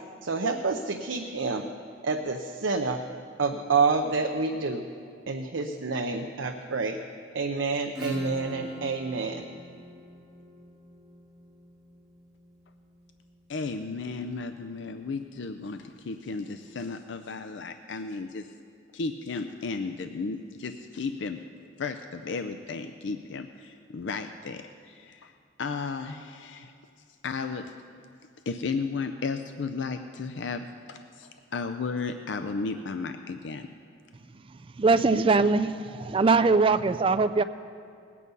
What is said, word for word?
So help us to keep him at the center of all that we do. In his name I pray. Amen, amen, and amen. Amen, Mother Mary. We do want to keep him the center of our life. I mean, just keep him in the, just keep him first of everything. Keep him right there. Uh, I would, if anyone else would like to have a word, I will mute my mic again. Blessings, family. I'm out here walking, so I hope y'all